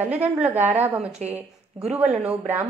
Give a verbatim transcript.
తల్లిదండ్రుల గారాభముచే గురువులను బ్రాహ్మణ